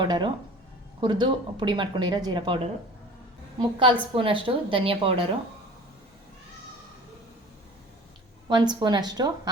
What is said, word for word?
powder, ಹುರಿದು ಪುಡಿ ಮಾಡ್ಕೊಂಡಿರೋ ಜೀರಾ ಪೌಡರು, ಮುಕ್ಕಾಲು ಸ್ಪೂನಷ್ಟು ಧನಿಯಾ ಪೌಡರು, ಒಂದು ಸ್ಪೂನಷ್ಟು